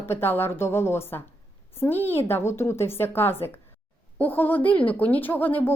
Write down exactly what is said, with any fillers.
запитала рудоволоса. Снідав, утрутився Казик. У холодильнику нічого не було.